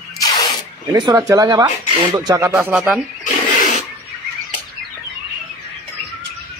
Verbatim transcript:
Ini surat jalannya Pak untuk Jakarta Selatan.